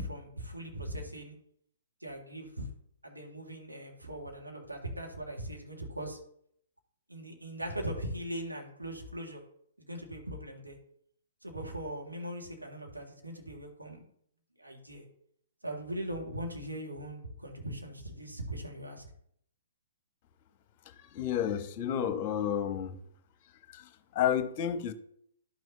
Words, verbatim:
from fully processing their grief and then moving uh, forward and all of that. I think that's what I say is going to cause in the in the aspect of healing and close closure. It's going to be a problem there. So, but for memory sake and all of that, it's going to be a welcome idea. So, I really don't want to hear your own contributions to this question you ask. Yes, you know, um, I think it's